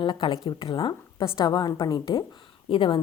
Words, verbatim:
நல்லா கலக்கி விட்டுறலாம். இப்போ ஸ்டவ் ஆன் பண்ணிவிட்டு இதை வந்து